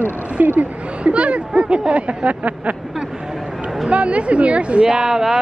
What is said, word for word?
Mom, this is yours. Yeah, that